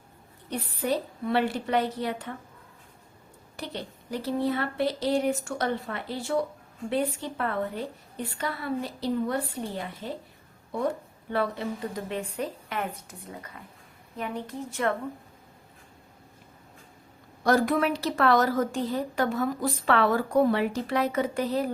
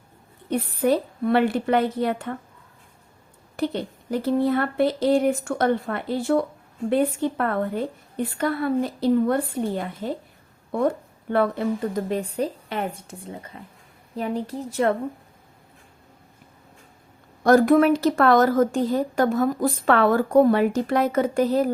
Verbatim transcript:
इससे मल्टीप्लाई किया था, ठीक है। लेकिन यहाँ पे ए रेस टू अल्फा, ये जो बेस की पावर है इसका हमने इन्वर्स लिया है और log M to the base से एज इट इज लिखा है। यानी कि जब आर्गुमेंट की पावर होती है तब हम उस पावर को मल्टीप्लाई करते हैं